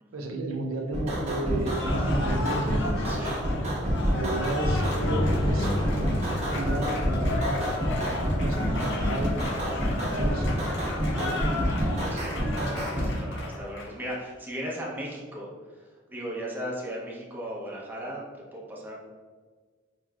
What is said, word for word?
Pues el, el Mundial de, de, de Argentina es el más, el más, creo que pues una, una nacionalidad internacional. Hasta luego. Pues mira, si vienes a México, digo, ya sea Ciudad de México o Guadalajara, te puedo pasar